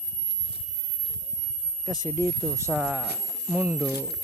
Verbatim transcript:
Kasi dito sa mundo